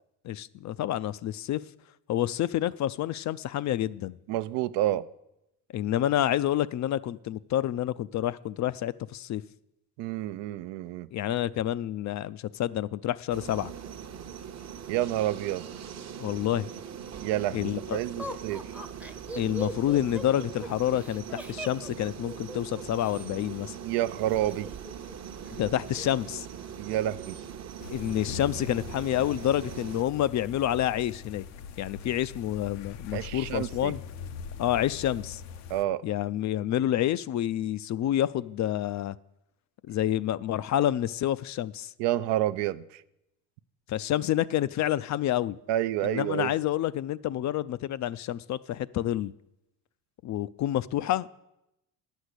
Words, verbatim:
إيش- طبعا اصل الصيف، هو الصيف هناك في اسوان الشمس حاميه جدا. مظبوط اه. انما انا عايز اقول لك ان انا كنت مضطر، ان انا كنت رايح كنت رايح ساعتها في الصيف. امم أمم، أمم. يعني انا كمان مش هتصدق، انا كنت رايح في شهر سبعة. يا نهار ابيض. والله. يا لهوي، ده في الم- عز الصيف. المفروض ان درجة الحرارة كانت تحت الشمس كانت ممكن توصل سبعة وأربعين مثلا. يا خرابي. ده تحت الشمس. يا لهوي. ان الشمس كانت حامية قوي لدرجة ان هم بيعملوا عليها عيش هناك، يعني في عيش م- م- عيش مشهور في شمسي. اسوان. اه، عيش شمس. اه. يعم- يعملوا العيش ويسيبوه ياخد آه، زي م- مرحلة من السوا في الشمس. يا نهار ابيض. فالشمس هناك كانت فعلا حامية قوي. ايوه انما ايوه انا ايوه. عايز اقول لك ان انت مجرد ما تبعد عن الشمس تقعد في حتة ظل وتكون مفتوحة،